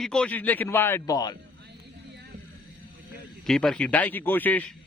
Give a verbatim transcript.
की कोशिश लेकिन वाइड बॉल, कीपर की डाई की कोशिश।